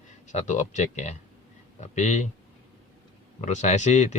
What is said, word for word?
satu objek ya. Tapi menurut saya sih